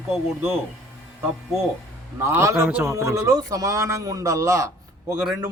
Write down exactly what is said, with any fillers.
పోకూడదు, తప్పు. నాలుగు మూలలు సమానంగా ఉండాలా. ఒక రెండు